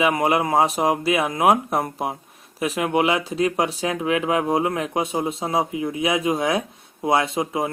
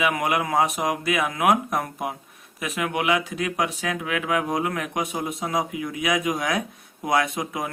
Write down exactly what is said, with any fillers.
Molar mass of the unknown compound. तो इसमें बोला three percent weight by volume aqua solution of urea जो है वो आइसोटोनिक